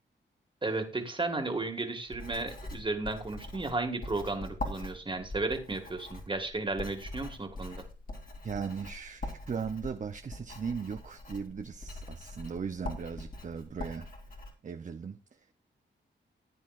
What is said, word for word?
Evet, peki sen hani oyun geliştirme üzerinden konuştun ya, hangi programları kullanıyorsun? Yani severek mi yapıyorsun? Gerçekten ilerlemeyi düşünüyor musun o konuda? Yani şu anda başka seçeneğim yok diyebiliriz aslında. O yüzden birazcık da buraya evrildim.